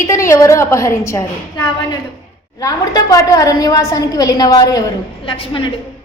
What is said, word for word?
సీతను ఎవరు అపహరించారు? రావణుడు. రాముడితో పాటు అరణ్యవాసానికి వెళ్ళిన వారు ఎవరు? లక్ష్మణుడు.